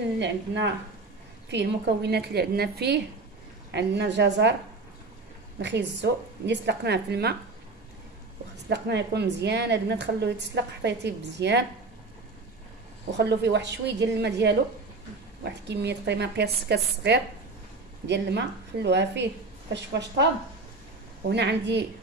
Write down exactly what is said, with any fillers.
اللي عندنا فيه المكونات اللي عندنا فيه عندنا جزر نخيزو اللي سلقناه في الماء وسلقناه يكون مزيان. هاد الماء تخلوه يتسلق حتى يطيب مزيان وخلو فيه واحد شويه ديال الماء ديالو، واحد الكميه تقريبا قياس كاس صغير ديال الماء خلوها فيه فاش فاش طاب. وهنا عندي